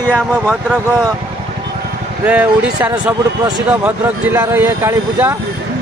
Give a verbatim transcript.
आम भद्रक ओडिशार सबुठ प्रसिद्ध भद्रक जिलार ये काली पूजा